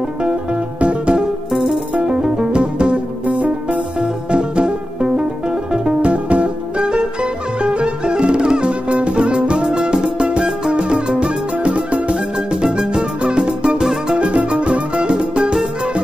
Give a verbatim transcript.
(no speech)